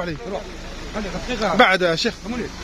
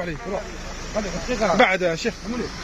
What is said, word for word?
بعد يا شيخ